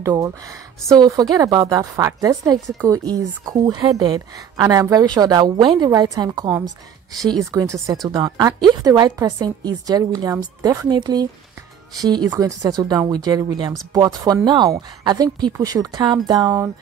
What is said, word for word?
doll. So forget about that fact. Destiny Etiko is cool-headed, and I'm very sure that when the right time comes, she is going to settle down. And if the right person is Jerry Williams, definitely she is going to settle down with Jerry Williams. But for now, I think people should calm down,